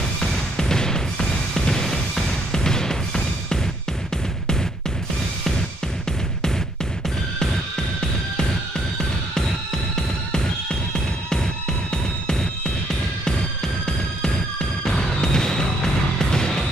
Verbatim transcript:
(no speech)